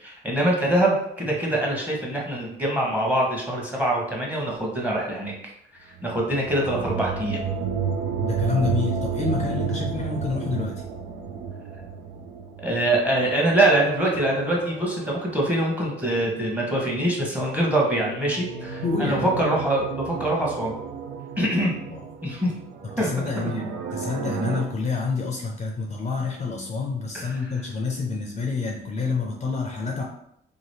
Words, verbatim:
إنما أنت دهب كده، كده أنا شايف إن إحنا نتجمّع مع بعض شهر سبعة وتمانية وناخد لنا رحلة هناك، ناخد لنا كده تلات، أربعة أيام. ده كلام جميل. طب ايه المكان اللي انت شايف ان احنا ممكن نروحه دلوقتي؟ آآ آآ أنا لا، لا أنا دلوقتي لا أنا دلوقتي بُص أنت ممكن توافقني وممكن ت ت ما توافقنيش بس من غير ضرب يعني ماشي، قول أنا يا بافكّر عم. أروح بافكّر أروح أسوان. طب تصدق ان تصدق ان انا الكليه عندي اصلا كانت مطلعه رحله لاسوان، بس انا ما كانش مناسب بالنسبه لي. هي الكليه لما بتطلع رحلات